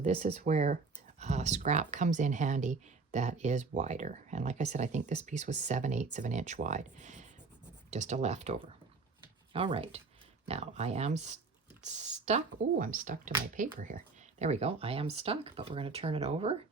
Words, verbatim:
This is where uh, scrap comes in handy that is wider. And like I said, I think this piece was seven eighths of an inch wide. Just a leftover. All right. Now I am st stuck. Oh, I'm stuck to my paper here. There we go. I am stuck, but we're going to turn it over